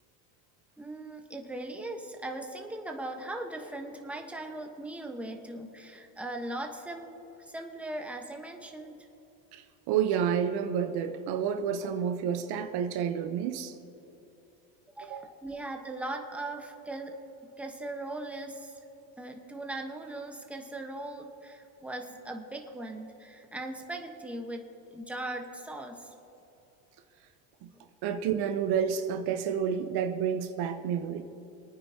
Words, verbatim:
Mm, it really is. I was thinking about how different my childhood meal were too. A lot sim- simpler, as I mentioned. Oh, yeah, I remember that. Uh, what were some of your staple childhood meals? We had a lot of ca- casseroles, uh, tuna noodles. Casserole was a big one, and spaghetti with jarred sauce. Uh, tuna noodles, a casserole that brings back memory.